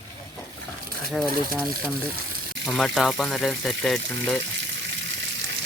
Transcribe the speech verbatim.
പക്ഷേ വലിയ ചാൻസ് ഉണ്ട്. നമ്മൾ ടാപ്പ് അന്നേരം സെറ്റ് ആയിട്ടുണ്ട്.